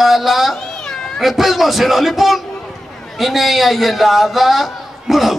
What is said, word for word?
Αλλά, ρε πες μας ένα λοιπόν. Είναι η Αγελάδα. Μπράβο.